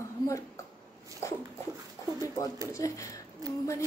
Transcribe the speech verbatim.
আমার খুব খুব খুবই পথ পড়ে যায়, মানে